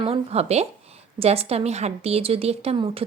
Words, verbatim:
এমনভাবে জাস্ট আমি হাত দিয়ে যদি একটা মুঠো